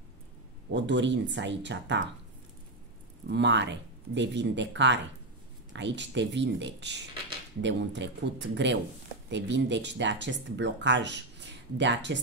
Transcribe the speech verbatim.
o dorință aici a ta mare de vindecare. Aici te vindeci de un trecut greu, te vindeci de acest blocaj, de acest